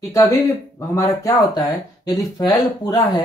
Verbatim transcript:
कि कभी भी हमारा क्या होता है, यदि फैल पूरा है